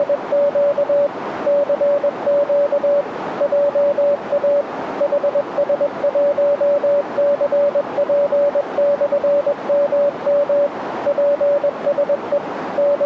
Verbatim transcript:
(no speech)